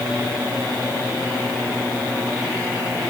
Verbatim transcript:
(no speech)